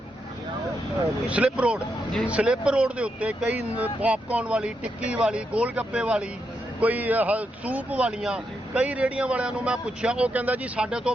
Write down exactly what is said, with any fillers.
slip road slip road ਦੇ ਉੱਤੇ ਕਈ ਪੌਪਕੌਰਨ ਵਾਲੀ, ਟਿੱਕੀ ਵਾਲੀ, ਗੋਲ ਗੱਪੇ ਵਾਲੀ, ਕੋਈ ਸੂਪ ਵਾਲੀਆਂ ਕਈ ਰੇੜੀਆਂ ਵਾਲਿਆਂ ਨੂੰ ਮੈਂ ਪੁੱਛਿਆ, ਉਹ ਕਹਿੰਦਾ ਜੀ ਸਾਡੇ ਤੋਂ